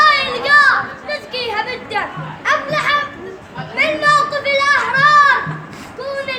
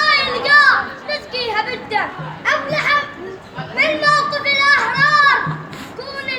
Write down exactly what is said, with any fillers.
تسقيها بالدم. أفلح من موقف الأحرار كون